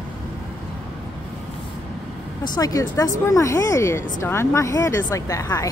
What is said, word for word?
That's like, it, that's where my head is, Don. My head is like that high.